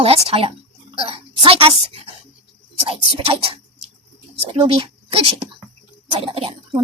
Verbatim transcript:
let's tie it up. Uh, tight as tight, super tight. So it will be good shape. Tighten it up again.